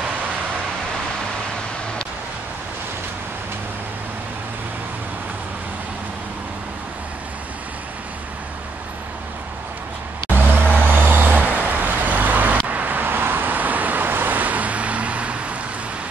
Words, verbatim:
(no speech)